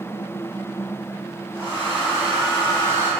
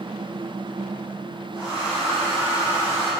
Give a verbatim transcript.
(no speech)